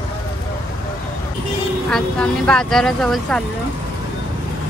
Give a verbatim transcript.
आता आम्ही बाजाराजवळ चाललोय.